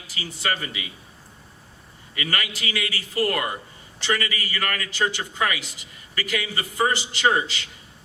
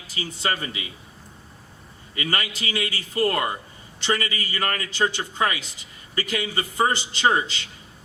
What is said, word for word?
nineteen seventy. In nineteen eighty-four, Trinity United Church of Christ became the first church